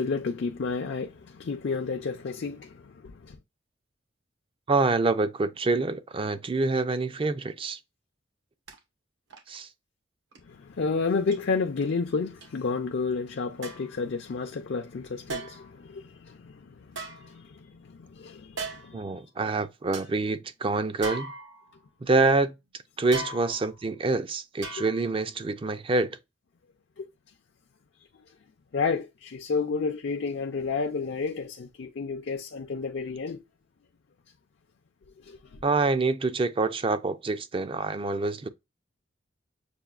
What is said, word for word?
to keep my eye keep me on the edge of my seat. Oh, I love a good thriller. Uh, do you have any favorites? Uh, I'm a big fan of Gillian Flynn. Gone Girl and Sharp Optics are just masterclass in suspense. Oh, I have uh, read Gone Girl. That twist was something else. It really messed with my head. Right, she's so good at creating unreliable narrators and keeping you guess until the very end. I need to check out Sharp Objects then. I'm always looking.